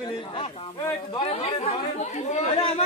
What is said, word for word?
ধরে ধরে ধরে